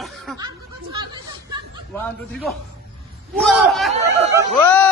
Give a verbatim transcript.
One, two, three, go! Whoa! Whoa!